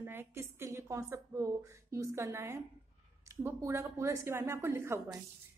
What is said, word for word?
करना है, किसके लिए कौन सा यूज़ करना है, वो पूरा का पूरा इसके बारे में आपको लिखा हुआ है।